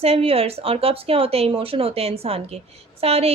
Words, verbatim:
Saviours और कब्ज़ क्या होते हैं? इमोशन होते हैं इंसान के। सारे